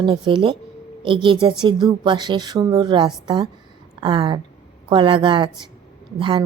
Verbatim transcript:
ফেলে এগিয়ে যাচ্ছি। দুপাশে সুন্দর রাস্তা আর কলা গাছ, ধান